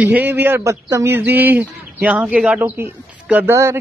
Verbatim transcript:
behaviour, बदतमीजी यहाँ के गार्डों की कदर